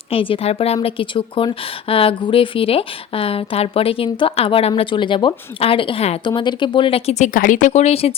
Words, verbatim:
এই যে তারপরে আমরা কিছুক্ষণ ঘুরে ফিরে তারপরে কিন্তু আবার আমরা চলে যাব। আর হ্যাঁ, তোমাদেরকে বলে রাখি যে গাড়িতে করে এসেছি